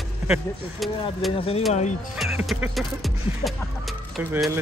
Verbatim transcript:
Es que no sé ni va a